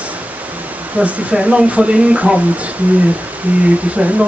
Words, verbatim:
dass die Veränderung von innen kommt, die, die, die Veränderung